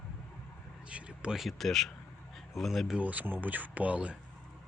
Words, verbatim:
Черепахи теж в анабіоз, мабуть, впали.